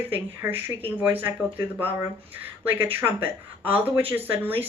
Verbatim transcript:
Her shrieking voice echoed through the ballroom like a trumpet. All the witches suddenly